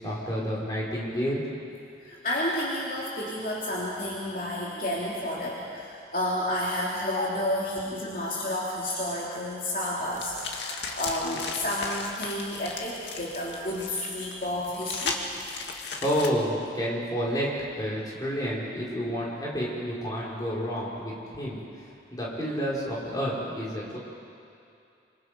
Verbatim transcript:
after the Nightingale? I'm thinking of picking up something by Ken Follett. Uh, I have heard uh, he's a master of historical sagas. Um, something epic with a good sweep of history. Oh, Ken Follett is brilliant. If you want epic, you can't go wrong with him. The Pillars of the Earth is a